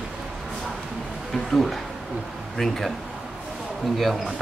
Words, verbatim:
Itulah ringkah, ringkah